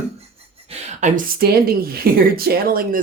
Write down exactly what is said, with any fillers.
I'm standing here channeling this